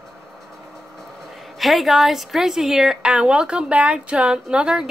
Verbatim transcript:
Hey guys, Crazy here, and welcome back to another